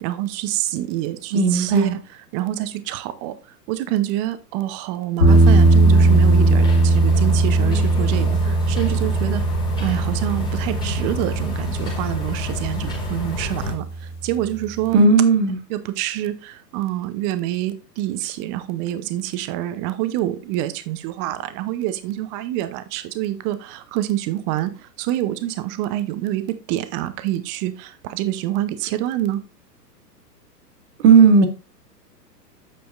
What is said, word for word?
然后去洗、去切，明白。然后再去炒。我就感觉，哦，好麻烦呀，真的就是没有一点儿这个精气神儿去做这个，甚至就觉得，哎，好像不太值得这种感觉，花那么多时间就匆匆吃完了。结果就是说，嗯。越不吃，嗯，越没力气，然后没有精气神儿，然后又越情绪化了，然后越情绪化越乱吃，就是一个恶性循环。所以我就想说，哎，有没有一个点啊，可以去把这个循环给切断呢？嗯，明